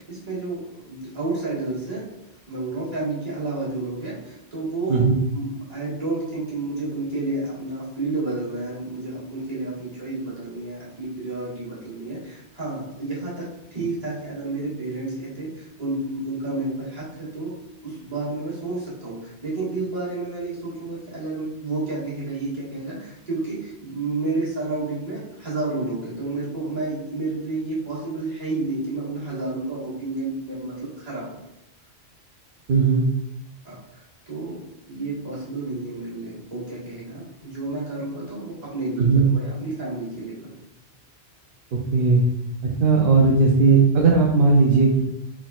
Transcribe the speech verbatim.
इसमें जो आउटसाइडर्स हैं, मैं बोल रहा हूँ फैमिली के अलावा जो लोग हैं, तो वो हुँ, हुँ। आई डोंट थिंक कि मुझे उनके लिए अपना फ़ील्ड बदलना है, मुझे अब उनके लिए अपनी चॉइस बदलनी है, अपनी प्रायोरिटी बदलनी है। हाँ, यहाँ तक ठीक था कि अगर मेरे पेरेंट्स कहते उन उनका मेरे पे हक है, तो उस बारे में मैं सोच सकता हूँ। लेकिन इस बारे में मैं नहीं सोचूँगा कि अगर वो क्या कहेगा, ये क्या कहेगा, क्योंकि मेरे सराउंडिंग में हज़ारों लोग हैं, तो मेरे को मैं मेरे लिए ये पॉसिबल है ही नहीं कि मैं उन हज़ारों का ओपिनियन अ, मतलब खराब करूँ। हुँ, हुँ। हाँ, तो ये पॉसिबल नहीं है मेरे लिए, वो क्या कहेगा। जो मैं करूँगा तो वो अपने हुँ, लिए हुँ। करूँगा या अपनी फैमिली के लिए करूँगा। ओके। अच्छा और जैसे अगर आप मान लीजिए